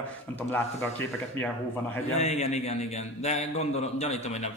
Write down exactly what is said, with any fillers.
nem tudom, láttad a képeket, milyen hó van a hegyen. Igen, igen, igen, de gondolom, gyanítom, hogy nem